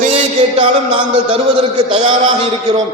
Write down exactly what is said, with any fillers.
கேட்டாலும் நாங்கள் தருவதற்கு தயாராக இருக்கிறோம்.